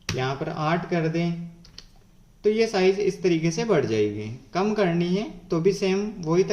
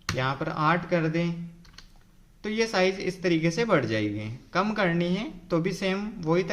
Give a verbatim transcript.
यहाँ पर आठ कर दें तो ये साइज इस तरीके से बढ़ जाएगी। कम करनी है तो भी सेम वही